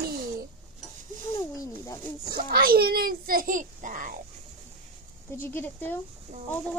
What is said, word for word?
weenie. It's not a weenie. That means sad. I didn't say that. Did you get it through? No. All the way?